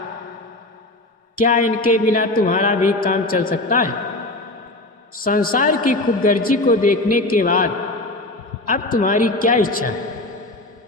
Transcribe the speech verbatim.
क्या इनके बिना तुम्हारा भी काम चल सकता है? संसार की खुदगर्जी को देखने के बाद अब तुम्हारी क्या इच्छा है?